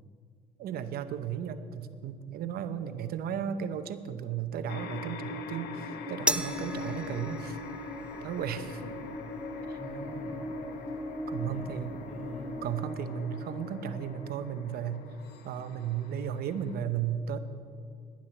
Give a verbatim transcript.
Ý là do tôi nghĩ anh, để tôi nói để, để tôi nói cái logic thường thường là tới đỏ là cắm trại chứ, tới đỏ mà cắm trại nó kỳ thói quen. Còn không thì còn không thì mình không cắm trại thì mình thôi mình về, uh, mình đi Hòn Yến mình về mình tới